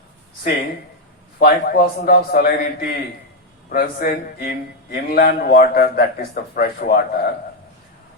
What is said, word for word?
See, five percent of salinity present in inland water, that is the fresh water.